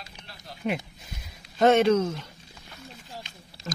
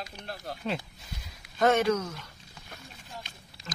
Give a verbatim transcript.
Nih. Aduh.